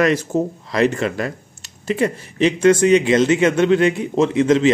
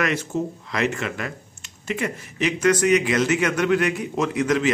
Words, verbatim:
इसको हाइड करना है, ठीक है। एक तरह से ये गैलरी के अंदर भी रहेगी और इधर भी